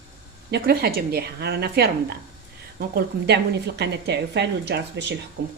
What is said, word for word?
ناكلوا حاجه مليحه. رانا في رمضان، ونقول لكم دعموني في القناه تاعي وفعلوا الجرس باش يلحقكم